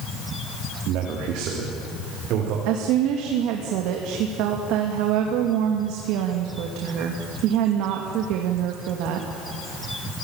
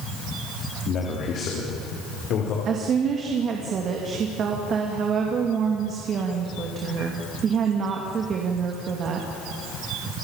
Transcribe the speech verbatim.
Another piece of it. As soon as she had said it, she felt that however warm his feelings were to her, he had not forgiven her for that.